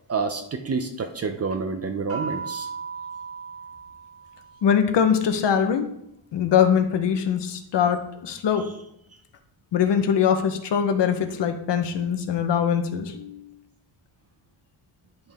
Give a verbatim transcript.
uh, strictly structured government environments? When it comes to salary, government positions start slow but eventually offer stronger benefits like pensions and allowances.